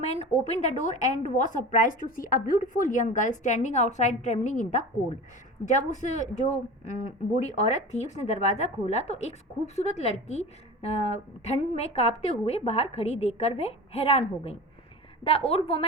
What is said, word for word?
man opened the door and was surprised to see a beautiful young girl standing outside trembling in the cold. जब उस जो बूढ़ी औरत थी उसने दरवाज़ा खोला तो एक खूबसूरत लड़की ठंड में कांपते हुए बाहर खड़ी देखकर वह हैरान हो गई. The old woman